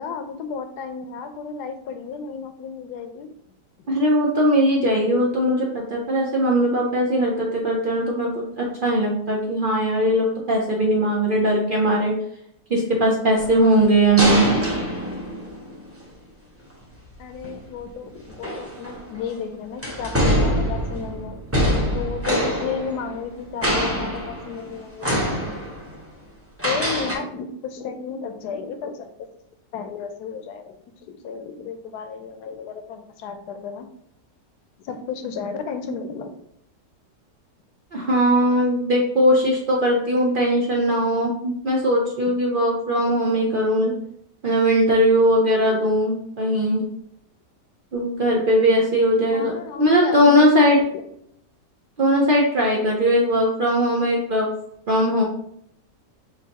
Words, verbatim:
अभी तो बहुत टाइम है यार, पूरी लाइफ पड़ी है, नई नौकरी मिल जाएगी। अरे वो तो मिल ही जाएगी, वो तो मुझे पता है, पर ऐसे मम्मी पापा ऐसी हरकतें करते हैं ना, तो मेरे को अच्छा नहीं लगता कि हाँ यार ये लोग तो पैसे भी नहीं मांग रहे डर के मारे कि इसके पास पैसे होंगे या नहीं। अरे वो तो वो तो अपना यही देख रहे हैं ना कि चार लोग हमारे पास से मिल रहा है, तो वो तो इसलिए नहीं मांग रहे कि चार लोग हमारे पास से मिल रहे हैं। कोई नहीं यार, कुछ टाइम में लग जाएगी, पर सब कुछ पहले वैसे हो जाएगा। ठीक से फिर दोबारा ई एम आई वगैरह करना स्टार्ट कर देना, सब कुछ हो जाएगा, टेंशन मत लो। हाँ देख, कोशिश तो करती हूँ टेंशन ना हो। मैं सोच रही हूँ कि वर्क फ्रॉम होम ही करूँ, मतलब इंटरव्यू वगैरह दूँ कहीं, तो घर पे भी ऐसे ही हो जाएगा। हाँ और मतलब क्या, दोनों साइड दोनों साइड ट्राई कर रही हूँ, एक वर्क फ्रॉम होम एक वर्क फ्रॉम होम।